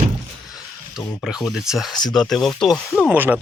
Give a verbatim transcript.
Тому приходиться сідати в авто. Ну, можна